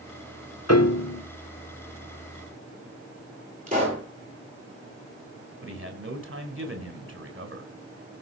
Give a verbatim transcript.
But he had no time given him to recover.